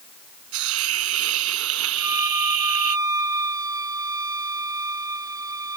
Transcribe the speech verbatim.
(no speech)